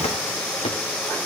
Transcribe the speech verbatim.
(no speech)